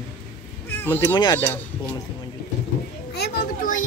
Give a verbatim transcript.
Mentimunnya ada, oh, mentimun juga. Ayo bawa ketua.